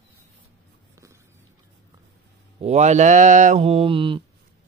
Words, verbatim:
ولا هم